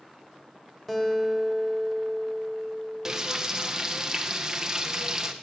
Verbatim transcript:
(no speech)